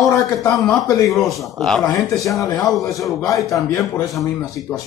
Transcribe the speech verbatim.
Ahora es que está más peligrosa, porque ah. la gente se han alejado de ese lugar y también por esa misma situación.